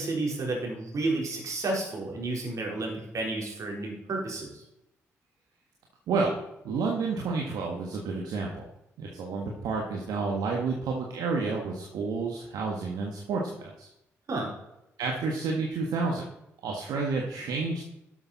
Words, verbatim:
cities that have been really successful in using their Olympic venues for new purposes? Well, London twenty twelve is a good example. Its Olympic Park is now a lively public area with schools, housing, and sports events. Huh. After Sydney two thousand, Australia changed